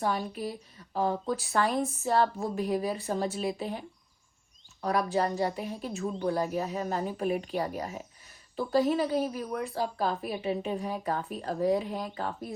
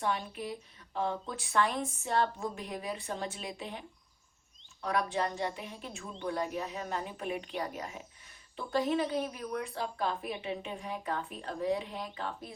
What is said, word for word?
इंसान के आ, कुछ साइंस से आप वो बिहेवियर समझ लेते हैं और आप जान जाते हैं कि झूठ बोला गया है, मैनिपुलेट किया गया है। तो कहीं ना कहीं व्यूअर्स आप काफ़ी अटेंटिव हैं, काफ़ी अवेयर हैं, काफ़ी